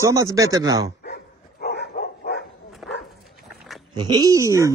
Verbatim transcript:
So much better now. Hey!